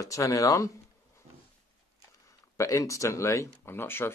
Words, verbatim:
Turn it on, but instantly, I'm not sure if